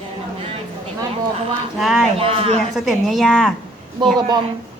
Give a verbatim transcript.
โบเพราะว่าใช่จริงสเต็ปนี้ยากโบกับบอม